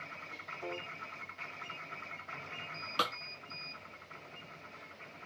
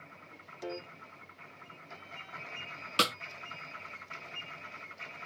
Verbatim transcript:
(no speech)